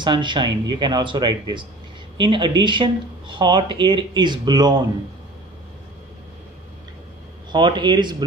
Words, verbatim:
sunshine. You can also write this. In addition, hot air is blown. Hot air is blown.